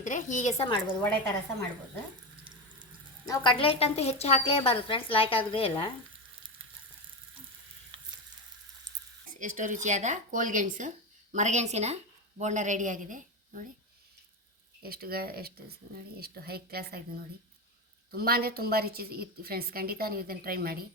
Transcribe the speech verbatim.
ಇದ್ರೆ ಹೀಗೆ ಸಹ ಮಾಡ್ಬೋದು, ವಡೆ ಥರ ಸಹ ಮಾಡ್ಬೋದು. ನಾವು ಕಡಲೆ ಹಿಟ್ಟಂತೂ ಹೆಚ್ಚು ಹಾಕಲೇಬಾರ್ದು ಫ್ರೆಂಡ್ಸ್, ಲಾಯ್ಕ್ ಆಗೋದೇ ಇಲ್ಲ. ಎಷ್ಟೋ ರುಚಿಯಾದ ಕೋಲ್ಗೆಣಸು ಮರಗೆಣಸಿನ ಬೋಂಡ ರೆಡಿಯಾಗಿದೆ ನೋಡಿ. ಎಷ್ಟು ಗ ಎಷ್ಟು ನೋಡಿ ಎಷ್ಟು ಹೈ ಕ್ಲಾಸ್ ಆಗಿದೆ ನೋಡಿ. ತುಂಬ ಅಂದರೆ ತುಂಬ ರುಚಿ ಇತ್ತು ಫ್ರೆಂಡ್ಸ್. ಖಂಡಿತ ನೀವು ಇದನ್ನು ಟ್ರೈ ಮಾಡಿ.